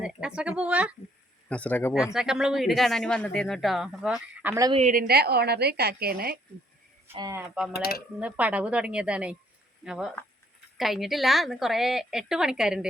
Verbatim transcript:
അസറൊക്കെ പോവാ അസറൊക്കെ നമ്മളെ വീട് കാണാൻ വന്നതായിരുന്നു കേട്ടോ. അപ്പൊ നമ്മളെ വീടിന്റെ ഓണർ കാക്കയാണ്. അപ്പൊ നമ്മള് ഇന്ന് പടവ് തുടങ്ങിയതാണേ. അപ്പൊ കഴിഞ്ഞിട്ടില്ല, ഇന്ന് കൊറേ എട്ട് പണിക്കാരുണ്ട്.